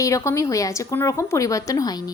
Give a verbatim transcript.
এইরকমই হয়ে আছে, কোনো রকম পরিবর্তন হয়নি।